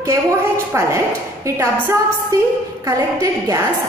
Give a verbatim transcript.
K O H pellet, it absorbs the collected gas